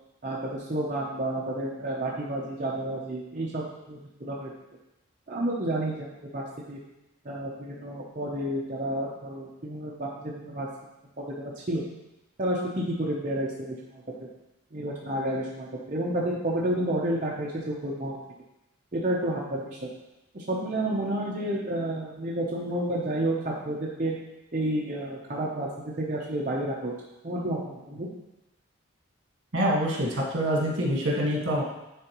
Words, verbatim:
আহ, তারপর স্লোগান বা তাদের আহ, লাঠিবাজি চাঁদাবাজি এইসব গুলো হয়ে থাকে। তা আমরা তো জানি যে আমাদের ভার্সিটির বিভিন্ন পদে যারা, ধরো বিভিন্ন বাংলাদেশের বিভিন্ন ভার্সিটির পদে যারা ছিল, তারা আসলে কি কি করে বেড়াইছে ওই সময়টাতে, নির্বাচন আগে আগের সময়টাতে, এবং তাদের পকেটেও কিন্তু অঢেল টাকা এসেছে উপর মহল থেকে। এটা একটু ভাববার বিষয়। তো সব মিলে আমার মনে হয় যে আহ, নির্বাচন হোক আর যাই হোক, ছাত্রদেরকে এই আহ, খারাপ রাজনীতি থেকে আসলে বাইরে রাখা উচিত। তোমার কি মতামত বন্ধু? হ্যাঁ, অবশ্যই ছাত্র রাজনীতি বিষয়টা নিয়ে তো